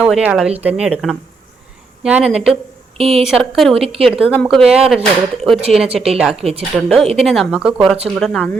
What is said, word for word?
ഒരേ അളവിൽ തന്നെ എടുക്കണം. ഞാൻ എന്നിട്ട് ഈ ശർക്കര ഉരുക്കിയെടുത്തത് നമുക്ക് വേറൊരു ചെറു ഒരു ചീനച്ചട്ടിയിലാക്കി വെച്ചിട്ടുണ്ട്. ഇതിനെ നമുക്ക് കുറച്ചും കൂടെ നന്നായി